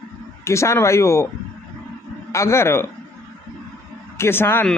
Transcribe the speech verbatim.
किसान भाइयों, अगर किसान